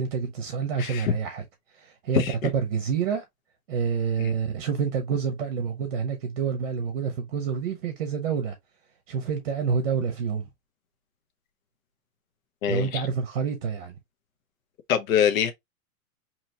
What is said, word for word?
أنت جبت السؤال ده عشان أريحك. هي تعتبر جزيرة. آه شوف أنت الجزر بقى اللي موجودة هناك، الدول بقى اللي موجودة في الجزر دي في كذا دولة. شوف أنت أنه دولة فيهم لو أنت ماشي. عارف الخريطة يعني. طب ليه؟